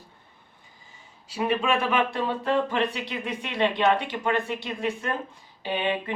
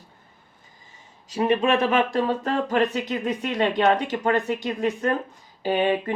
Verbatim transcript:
Şimdi burada baktığımızda para sekizlisiyle geldi ki para sekizlisi e,